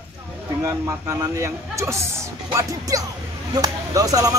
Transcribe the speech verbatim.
dengan makanan yang jos. Wadidaw. Yuk, gak usah lama.